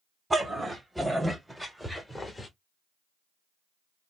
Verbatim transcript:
(no speech)